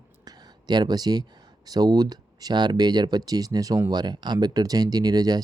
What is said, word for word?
ત્યાર પછી ચૌદ ચાર બે હજાર પચીસને સોમવારે આંબેડકર જયંતિની રજા